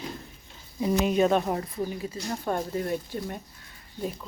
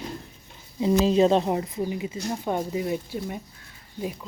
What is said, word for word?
ਇੰਨੀ ਜ਼ਿਆਦਾ hard food ਨਹੀਂ ਕੀਤੀ ਨਾ। ਫਾਈਵ ਦੇ ਵਿੱਚ ਮੈਂ ਦੇਖੋ